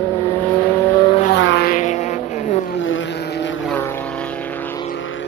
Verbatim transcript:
(no speech)